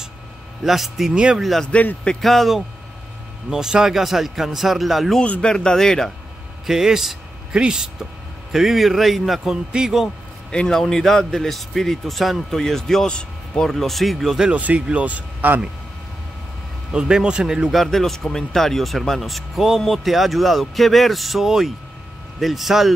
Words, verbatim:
las tinieblas del pecado, nos hagas alcanzar la luz verdadera, que es Cristo, que vive y reina contigo en la unidad del Espíritu Santo y es Dios por los siglos de los siglos. Amén. Nos vemos en el lugar de los comentarios, hermanos. ¿Cómo te ha ayudado? ¿Qué verso hoy del Salmo